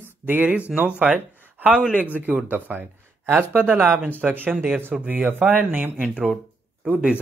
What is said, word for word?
there is no file, how will you execute the file? As per the lab instruction, there should be a file named intro to design.